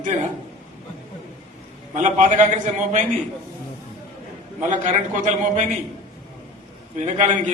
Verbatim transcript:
అంతేనా? మళ్ళా పాత కాంగ్రెస్ మోపైంది, మళ్ళా కరెంట్ కోతలు మోపైంది, వెనకాల